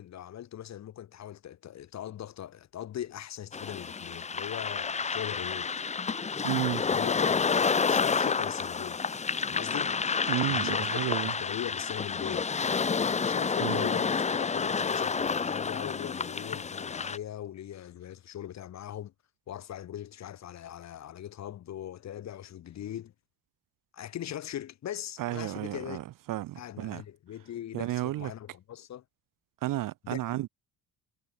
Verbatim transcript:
لو عملته مثلا ممكن تحاول ت- ت- تقضي تقضي احسن استفاده من الاثنين، اللي هو شغل الريموت. امم. فممكن تستخدم السببين، فاهم قصدي؟ امم. عشان ده تبقى حلو ده. افضليه للسنه من البيت. امم. فانا اشتغلت مثلا في البرمجه وليا زمايل بيشتغلوا معايا وليا زمايلات في الشغل بتاعي معاهم، وارفع البروجكت مش عارف على على على جيت هاب واتابع واشوف الجديد، اكني شغال في شركه، بس وانا قاعد في ايوه البيت ايوه، يا باشا. آه، فاهمك قاعد انا. معايا في بيتي، ليا يعني تاسكات هقول معينه لك، بخلصها. انا ده انا عندي